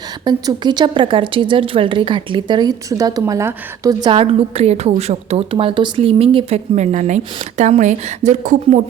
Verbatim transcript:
पण चुकीच्या प्रकारची जर ज्वेलरी घातली तरी सुद्धा तुम्हाला तो जाड लुक क्रिएट होऊ शकतो, तुम्हाला तो स्लिमिंग इफेक्ट मिळणार नाही. त्यामुळे जर खूप मोठ